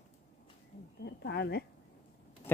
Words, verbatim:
താഴ്ന്നേ